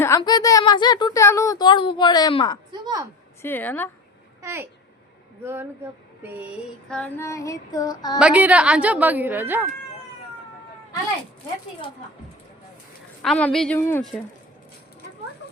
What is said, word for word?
આમ કહી દે એમાં છે તૂટેલું તોડવું પડે એમાં શું કામ છે એલા એ गोलगप्पे खाना है तो बगीरा आજો बगीरा જો આલે હેતી ગોથા આમાં બીજું શું છે